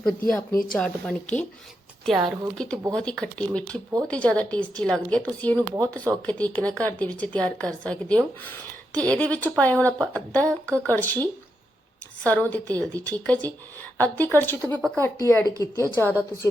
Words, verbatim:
ਵਧੀਆ ਆਪਣੀ ਚਾਟ ਬਣ ਕੇ ਤਿਆਰ ਹੋਗੀ ਤੇ ਬਹੁਤ ਹੀ ਖੱਟੀ ਮਿੱਠੀ ਬਹੁਤ ਹੀ ਜ਼ਿਆਦਾ ਟੇਸਟੀ ਲੱਗਦੀ ਹੈ। ਤੁਸੀਂ ਇਹਨੂੰ ਬਹੁਤ ਸੌਖੇ ਤਰੀਕੇ ਨਾਲ ਘਰ ਦੇ ਵਿੱਚ ਤਿਆਰ ਕਰ ਸਕਦੇ ਹੋ। ਤੇ ਇਹਦੇ ਵਿੱਚ ਪਾਇਆ ਹੁਣ ਆਪਾਂ ਅੱਧਾ ਕੜਛੀ ਸਰੋਂ ਦੇ ਤੇਲ ਦੀ, ਠੀਕ ਹੈ ਜੀ। ਅੱਧੀ ਕੜਛੀ ਤੋਂ ਵੀ ਆਪਾਂ ਘੱਟ ਹੀ ਐਡ ਕੀਤੀ ਹੈ, ਜ਼ਿਆਦਾ ਤੁਸੀਂ